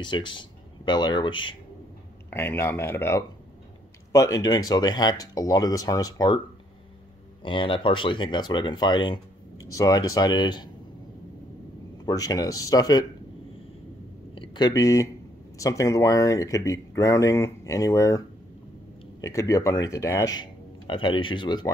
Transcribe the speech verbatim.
six Bel Air, which I am not mad about. But in doing so, they hacked a lot of this harness apart, and I partially think that's what I've been fighting. So I decided we're just going to stuff it. It could be something with the wiring, it could be grounding anywhere, it could be up underneath the dash. I've had issues with wiring